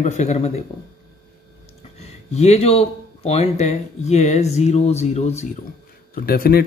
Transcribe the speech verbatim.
figure में देखो, ये जो पॉइंट है ये है जीरो जीरो जीरो, तो डेफिनेटली